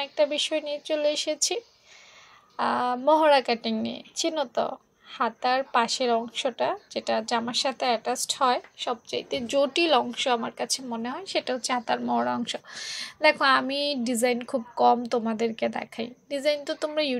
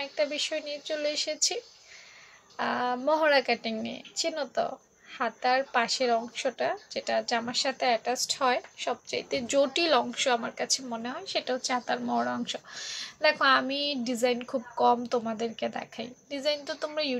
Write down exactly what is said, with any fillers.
একটা বিষয় নিয়ে চলে এসেছি, মহড়া কাটিং নিয়ে। চিনো তো হাতার পাশের অংশটা যেটা জামার সাথে অ্যাটাচড হয়, সবচেয়ে জটিল অংশ আমার কাছে মনে হয় সেটা হচ্ছে হাতার মহড়া অংশ। দেখো আমি ডিজাইন খুব কম তোমাদেরকে দেখাই, ডিজাইন তো তোমরা